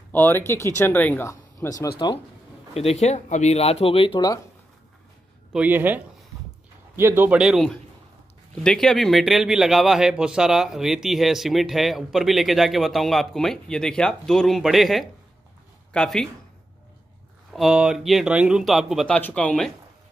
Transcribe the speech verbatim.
और एक ये किचन रहेगा मैं समझता हूँ। ये देखिए अभी रात हो गई थोड़ा, तो ये है, ये दो बड़े रूम हैं। तो देखिए अभी मटेरियल भी लगा हुआ है, बहुत सारा रेती है, सीमेंट है, ऊपर भी लेके जाके बताऊंगा आपको मैं। ये देखिए आप, दो रूम बड़े हैं काफ़ी, और ये ड्राइंग रूम तो आपको बता चुका हूँ मैं।